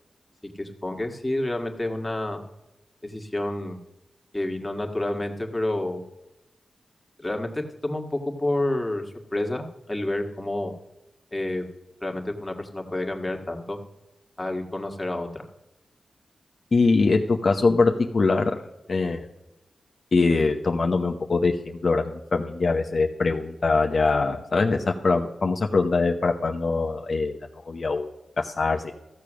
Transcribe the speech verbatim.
Sí, que supongo que sí, realmente es una decisión que vino naturalmente, pero realmente te toma un poco por sorpresa el ver cómo eh, realmente una persona puede cambiar tanto al conocer a otra. Y en tu caso particular, eh, y eh, tomándome un poco de ejemplo, ahora mi familia a veces pregunta ya, ¿sabes? Esas fra- famosas preguntas de para cuándo eh, la novia o casarse.